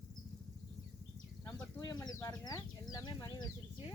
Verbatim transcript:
நம்ம தூய மல்லி பாருங்கள் எல்லாமே மணி வச்சிருச்சு.